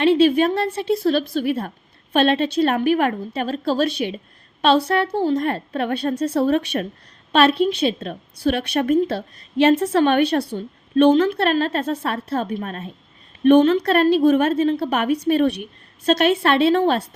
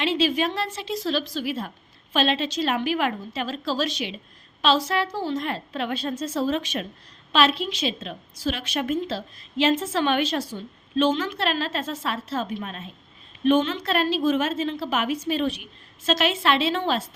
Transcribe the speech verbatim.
आणि दिव्यांगांसाठी सुलभ सुविधा, फलाटाची लांबी वाढवून त्यावर कव्हर शेड, पावसाळ्यात व उन्हाळ्यात प्रवाशांचे संरक्षण, पार्किंग क्षेत्र, सुरक्षा भिंत यांचा समावेश असून लोणंदकरांना त्याचा सार्थ अभिमान आहे। लोणंदकरांनी गुरुवार दिनांक बावीस मे रोजी सकाळी साडेनऊ वाजता